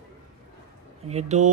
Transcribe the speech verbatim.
ये दो